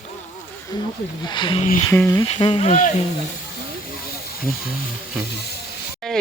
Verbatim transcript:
Hey.